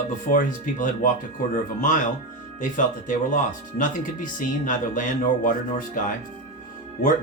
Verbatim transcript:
Before his people had walked a quarter of a mile, they felt that they were lost. Nothing could be seen, neither land nor water nor sky.